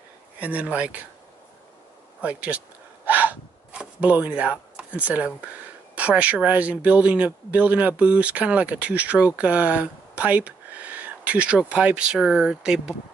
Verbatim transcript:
and then like like just blowing it out instead of pressurizing, building a building a boost, kind of like a two-stroke uh, pipe. Two-stroke pipes are they